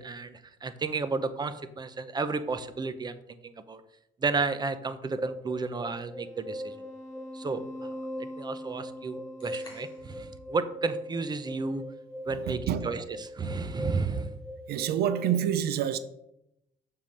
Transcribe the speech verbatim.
and and thinking about the consequences, every possibility I'm thinking about, then I, I come to the conclusion or I'll make the decision. So uh, let me also ask you a question, right? What confuses you when making choices? Yeah, so what confuses us